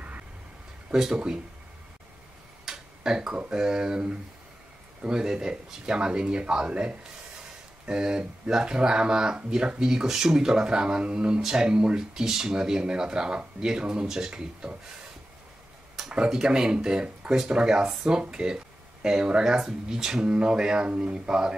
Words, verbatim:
Questo qui, ecco, ehm, come vedete si chiama Le mie palle. Eh, la trama, vi, vi dico subito la trama, non c'è moltissimo da dirne la trama, dietro non c'è scritto. Praticamente questo ragazzo, che è un ragazzo di diciannove anni mi pare,